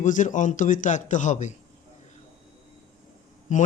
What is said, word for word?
ত্রিভুজের অন্তবৃত্ত আঁকতে হবে।